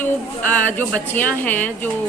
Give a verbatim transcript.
जो जो बच्चियां हैं जो